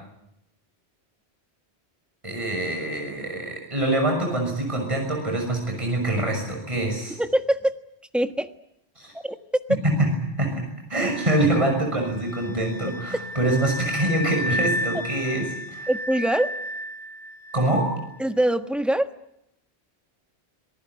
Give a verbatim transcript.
Eh, lo levanto cuando estoy contento, pero es más pequeño que el resto. ¿Qué es? ¿Qué? Lo levanto cuando estoy contento, pero es más pequeño que el resto. ¿Qué es? ¿El pulgar? ¿Cómo? ¿El dedo pulgar?